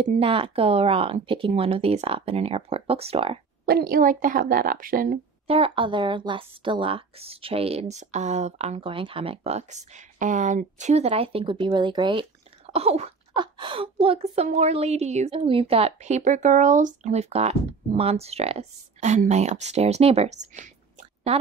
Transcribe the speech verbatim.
could not go wrong picking one of these up in an airport bookstore. Wouldn't you like to have that option? There are other less deluxe trades of ongoing comic books, and two that I think would be really great. Oh, look, some more ladies. We've got Paper Girls and we've got Monstrous and My Upstairs Neighbors.